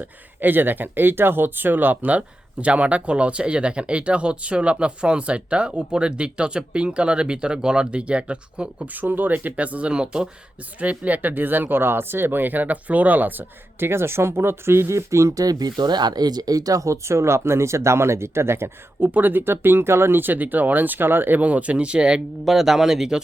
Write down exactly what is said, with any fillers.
এই যে দেখেন এইটা হচ্ছে হলো আপনার জামাটা খোলা হচ্ছে। এই যে দেখেন এইটা হচ্ছে হলো আপনার ফ্রন্ট সাইডটা, উপরের দিকটা হচ্ছে পিঙ্ক কালারের ভিতরে গলার দিকে একটা খুব সুন্দর একটি প্যাসেজের মতো স্ট্রেপলি একটা ডিজাইন করা আছে এবং এখানে একটা ফ্লোরাল আছে, ঠিক আছে, সম্পূর্ণ থ্রি ডি প্রিন্টের ভিতরে। আর এই যে এইটা হচ্ছে হলো আপনার নিচের দামানের দিকটা দেখেন, উপরের দিকটা পিঙ্ক কালার, নিচের দিকটা অরেঞ্জ কালার এবং হচ্ছে নিচে একবারে দামানের দিকে